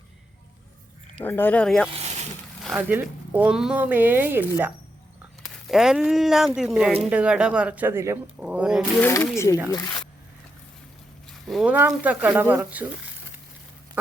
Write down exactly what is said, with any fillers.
കണ്ടവരറിയാം, അതിൽ ഒന്നുമേയില്ല. എല്ലാം തിന്നു. രണ്ട് കട പറിച്ചതിലും ഒന്നുമില്ല. മൂന്നാമത്തെ കട പറിച്ചു,